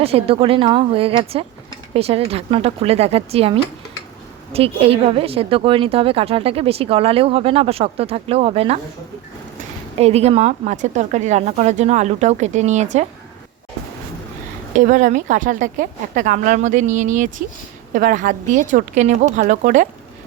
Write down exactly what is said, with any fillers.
সেদ্ধ করে নেওয়া হয়ে গেছে। প্রেসারের ঢাকনাটা খুলে দেখাচ্ছি আমি। ঠিক এইভাবে সেদ্ধ করে নিতে হবে কাঁঠালটাকে, বেশি গলালেও হবে না বা শক্ত থাকলেও হবে না। এইদিকে মা মাছের তরকারি রান্না করার জন্য আলুটাও কেটে নিয়েছে। এবার আমি কাঁঠালটাকে একটা গামলার মধ্যে নিয়ে নিয়েছি। এবার হাত দিয়ে চটকে নেব ভালো করে।